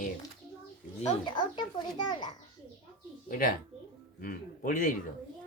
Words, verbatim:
জি ওটা পড়ে দাও না ওটা হুম পড়ে দিবি তো